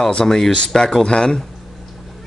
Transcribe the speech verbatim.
else, I'm going to use speckled hen.